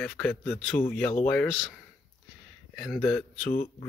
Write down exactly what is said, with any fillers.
I've cut the two yellow wires and the two green